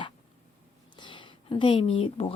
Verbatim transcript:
They meet